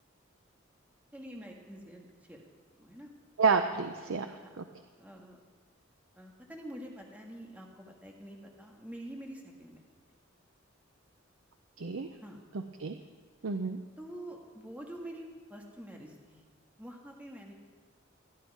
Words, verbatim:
चलिए मैं एक इंसिडेंट शेयर करती हूँ, है ना? या प्लीज या ओके। अ अ, पता नहीं मुझे पता नहीं आपको पता है कि नहीं पता, मैं ये मेरी सेकंड मैरिज है। ओके हाँ, ओके। हम्म। तो वो जो मेरी फर्स्ट मैरिज थी, वहाँ पे मैंने